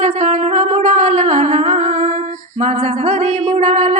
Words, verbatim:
कान्हा बुडाला ना, माझा हरी बुडाला